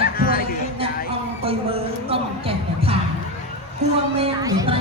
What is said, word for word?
Ông tùy mơ công chèn để thả cua men để